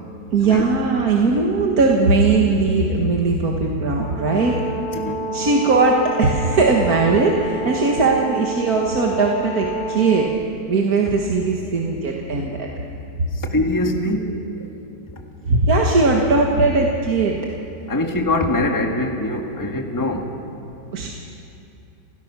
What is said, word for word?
Yeah, you know the main lead, Millie Bobby Brown, right? She got married and she's having, she also adopted a kid. Meanwhile, the series didn't get ended. Seriously? Yeah, she adopted a kid. I mean, she got married. I didn't know. I didn't know.